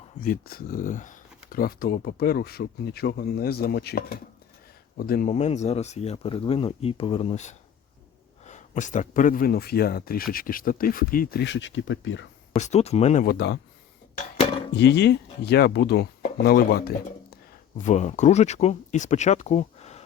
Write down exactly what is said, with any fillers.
від е, крафтового паперу, щоб нічого не замочити. Один момент, зараз я передвину і повернусь. Ось так, передвинув я трішечки штатив і трішечки папір. Ось тут в мене вода. Її я буду наливати в кружечку і спочатку